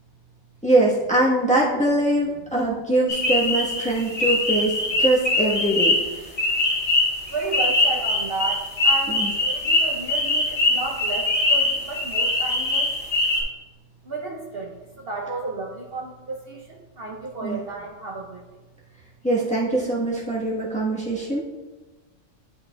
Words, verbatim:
Yes, and that belief uh, gives them a strength to face stress every day. Very well said on that. And maybe the real need is not less study but more kindness within study. So that was a lovely conversation. Thank you for Yeah. your time. Have a good day. Yes, thank you so much for your conversation.